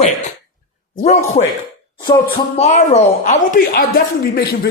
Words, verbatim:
quick, real quick. So tomorrow, I will be, I'll definitely be making videos.